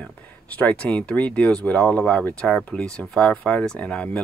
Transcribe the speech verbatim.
Strike Team three deals with all of our retired police and firefighters and our military.